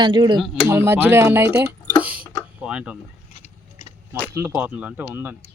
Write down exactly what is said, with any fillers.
చూడు మళ్ళీ మధ్యలో ఏమన్నా అయితే పాయింట్ ఉంది మొత్తం పోతుంది అంటే ఉందని